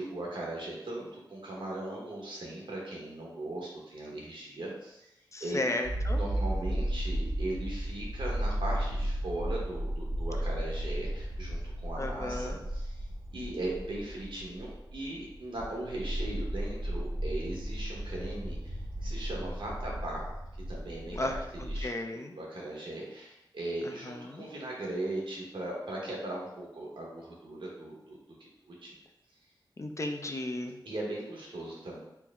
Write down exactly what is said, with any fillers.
o acarajé tanto com camarão ou sem, pra quem não gosta ou tem alergia. Ele Certo. normalmente ele fica na parte de fora do do do acarajé, junto com a massa, Aham. e é bem fritinho, e na o recheio dentro, eh, existe um creme que se chama vatapá, que também é bem Ah, característico do ok. do acarajé, eh, junto Aham. com vinagrete pra pra quebrar um pouco a gordura do do do quitute. Entendi. E é bem gostoso também.